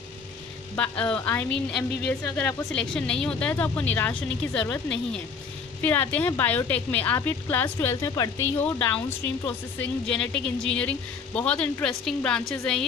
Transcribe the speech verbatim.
I mean MBBS में अगर आपको सिलेक्शन नहीं होता है तो आपको निराश होने की ज़रूरत नहीं है। फिर आते हैं बायोटेक में। आप ये क्लास ट्वेल्थ में पढ़ते ही हो, down stream processing, genetic engineering, बहुत इंटरेस्टिंग ब्रांचेज हैं ये।